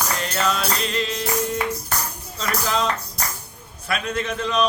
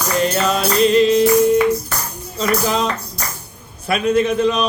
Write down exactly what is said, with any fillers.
చేయాలి కనుక సన్నిధి గదిలో